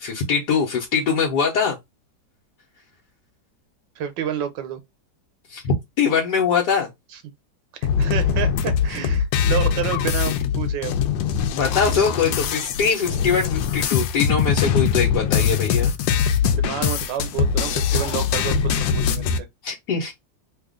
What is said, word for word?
Fifty to fifty to में हुआ था। फिफ्टी वन लॉक कर दो। फिफ्टी वन में हुआ था। लॉक करो बिना पूछे। बताओ तो कोई तो fifty, fifty one, fifty to तीनों में से कोई तो एक बताइए भैया। दिमाग मत खाओ, बोल रहा हूं फिफ्टी वन लॉक कर दो, कुछ पूछने से।